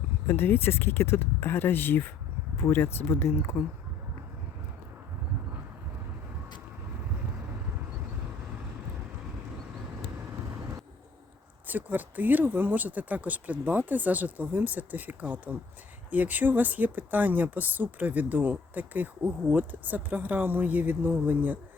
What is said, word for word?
Подивіться, скільки тут гаражів поряд з будинком. Цю квартиру ви можете також придбати за житловим сертифікатом. І якщо у вас є питання по супровіду таких угод за програмою є відновлення,